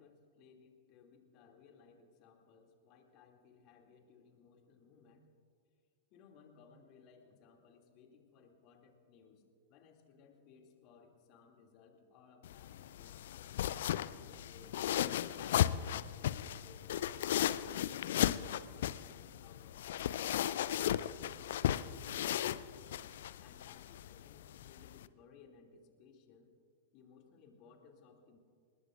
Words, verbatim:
To explain it uh, with the real life examples why time feel heavier during emotional movement. You know, one common real life example is waiting for important news. When a student waits for exam result or a worry and anticipation, the emotional importance of the